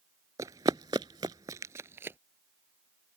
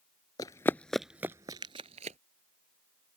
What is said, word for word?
(no speech)